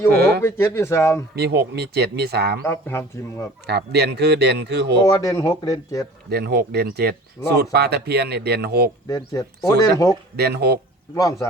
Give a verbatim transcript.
อยู่หกมีเจ็ดมีสามมีหกมีเจ็ดมีสามครับทำทีมครับครับเด่นคือเด่นคือหกเพราะว่าเด่นหกเด่นเจ็ดเด่นหกเด่นเจ็ดสูตรปลาตะเพียนเนี่ยเด่นหกเด่นเจ็ดโอ้เด่นหกเด่นหกร่องสาม